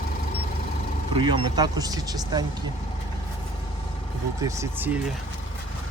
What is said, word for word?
Прийоми також всі чистенькі, болти всі цілі.